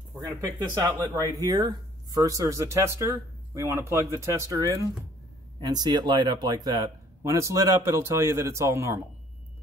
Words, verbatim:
We're going to pick this outlet right here. First there's the tester. We want to plug the tester in and see it light up like that. When it's lit up, it'll tell you that it's all normal.